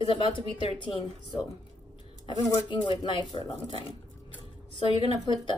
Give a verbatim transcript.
is about to be thirteen, so I've been working with knife for a long time. So you're gonna put the